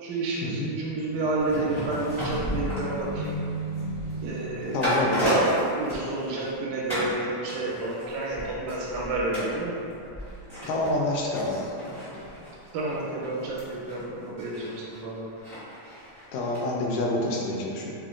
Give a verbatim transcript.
Şu işimizi, gücümüzü bir halledelim. Ben çok bir yukarı bakayım. Ee, tamam. Ucuz olacak güne göre bir şey yapalım. Yani ben sana haber veriyorum. Tamam, anlaştık abi. Tamam, olacak bir yukarı bakacağız. Tamam, ben de güzel bir otomobil çalışıyorum.